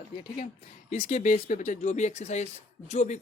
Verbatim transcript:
है, ठीक है। इसके बेस पे बच्चे जो भी एक्सरसाइज जो भी